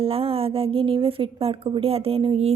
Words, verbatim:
ಅಲ್ಲ ಹಾಗಾಗಿ ನೀವೇ ಫಿಟ್ ಮಾಡ್ಕೊಬಿಡಿ, ಅದೇನು ಈ